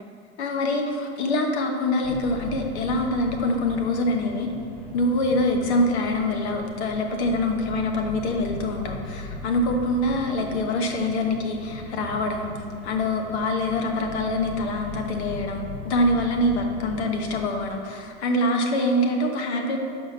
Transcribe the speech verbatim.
ఆ! మరి ఇలా కాకుండా లైక్ అంటే ఎలా ఉంటదంటే కొన్ని కొన్ని రోజులనేవి నువ్వు ఏదో ఎగ్జామ్‌కి రాయడం వెళ్ళావు. త లేకపోతే ఏదైనా ముఖ్యమైన పని మీదే వెళ్తూ ఉంటావు. అనుకోకుండా లైక్ ఎవరో స్ట్రేంజర్ నీకి రావడం అండ్ వాళ్ళేదో రకరకాలుగా నీ తల అంతా తినేయడం. దానివల్ల నీ వర్క్ అంతా డిస్టర్బ్ అవ్వడం. అండ్ లాస్ట్‌లో ఏంటి అంటే ఒక హ్యాపీ